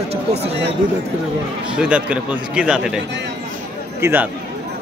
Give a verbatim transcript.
দুই দাঁত করে দুই দাঁত করে পঁচিশ। কি জাত এটা? কি জাত?